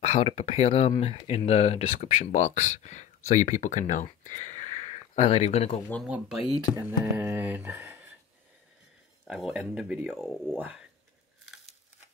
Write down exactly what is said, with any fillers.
how to prepare them in the description box so you people can know. Alright, I'm gonna go one more bite and then I will end the video.